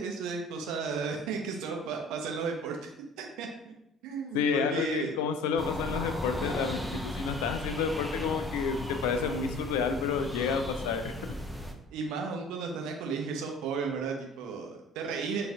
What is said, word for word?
eso es cosa que solo pa- pasa en los deportes. Sí, es algo que Porque, como solo pasa en los deportes, la- si no estás haciendo deporte como que te parece muy surreal, pero llega a pasar. y más aún cuando estás en el colegio, sos joven, ¿verdad? Tipo, te reís